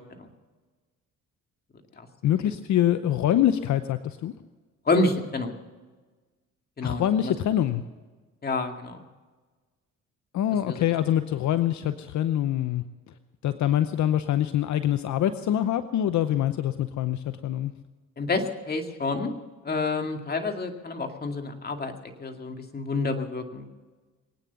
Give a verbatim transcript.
Also erste Möglichst viel Räumlichkeit, sagtest du? Räumliche Trennung. Ach, Genau, räumliche das Trennung. ja, genau. Oh, Das wäre so okay, also mit räumlicher Trennung. Da, da meinst du dann wahrscheinlich ein eigenes Arbeitszimmer haben oder wie meinst du das mit räumlicher Trennung? im Best Case schon. Ähm, teilweise kann aber auch schon so 'ne Arbeitsecke so 'n bisschen Wunder bewirken.